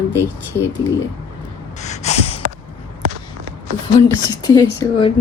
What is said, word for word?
দেখিয়ে দিলে ফোনটা যদি এসে